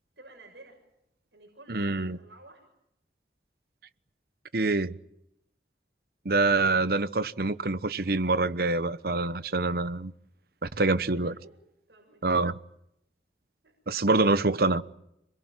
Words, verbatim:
امم اوكي. ده ده نقاش ممكن نخش فيه المرة الجاية بقى فعلا، عشان انا محتاج امشي دلوقتي. اه، بس برضه انا مش مقتنع.